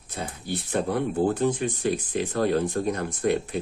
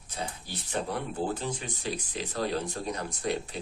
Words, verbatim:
자, 이십사 번 모든 실수 x에서 연속인 함수 fx